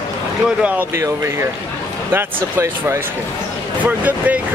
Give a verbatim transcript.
Good, I'll be over here. That's the place for ice cream. For a good baker.